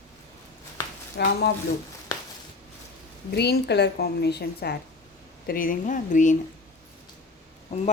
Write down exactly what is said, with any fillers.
Rama blue green colour combination sorry தெரியுதுங்களா, green ரொம்ப